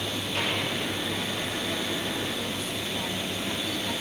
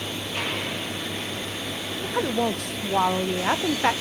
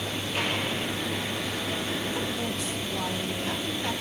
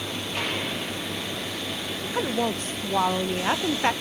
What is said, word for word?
It won't swallow me up. In fact,